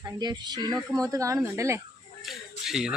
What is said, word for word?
അതിന്റെ ക്ഷീണമൊക്കെ മുഖത്ത് കാണുന്നുണ്ടല്ലേ. ക്ഷീണം